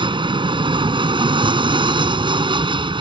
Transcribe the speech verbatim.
(no speech)